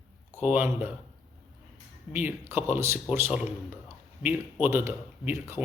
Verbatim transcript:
kovanda, bir kapalı spor salonunda, bir odada, bir